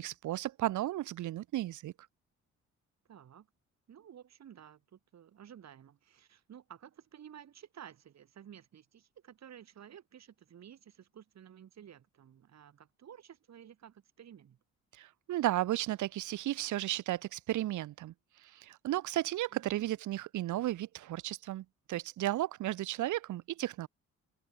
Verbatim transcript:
способ по-новому взглянуть на язык. Так. Ну, в общем, да, тут э, ожидаемо. Ну, а как воспринимают читатели совместные стихи, которые человек пишет вместе с искусственным интеллектом? Э, Как творчество или как эксперимент? Да, обычно такие стихи все же считают экспериментом. Но, кстати, некоторые Мгм. видят в них и новый вид творчества, то есть диалог между человеком и технологией.